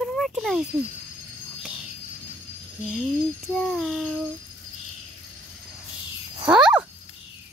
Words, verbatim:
Don't recognize me. Okay. Here you go. Huh?